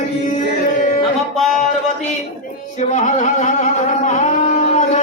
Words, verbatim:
नमः पार्वती शिव हर हर हर हर महादेव।